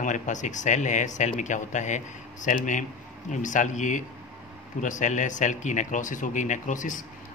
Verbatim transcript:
हमारे पास एक सेल है। सेल में क्या होता है, सेल में मिसाल ये पूरा सेल है, सेल की नेक्रोसिस हो गई। नेक्रोसिस